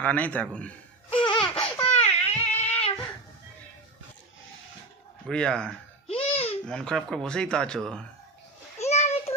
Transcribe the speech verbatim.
আনেই থাকুন। গুড়িয়া মন খারাপ করে বসেই তো আছো।